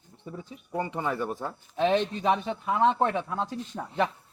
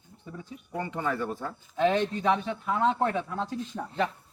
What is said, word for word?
বুঝতে পেরেছিস? কোন থানায় যাবো স্যার? এই তুই জানিস না থানা কয়টা? থানা চিনিস না? যা।